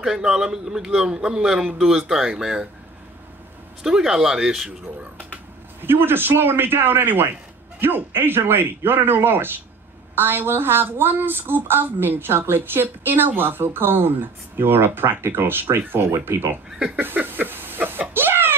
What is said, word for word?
Okay, no, let me let me let him, let me let him do his thing, man. Still, we got a lot of issues going on. You were just slowing me down anyway. You, Asian lady, you're the new Lois. I will have one scoop of mint chocolate chip in a waffle cone. You're a practical, straightforward people.